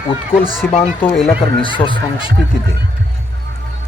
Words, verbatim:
উৎকল সীমান্ত এলাকার মিশ্র সংস্কৃতিতে